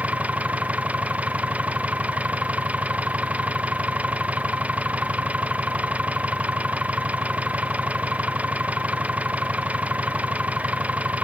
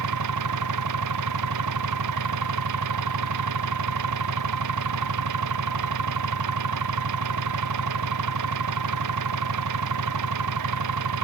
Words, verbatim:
(no speech)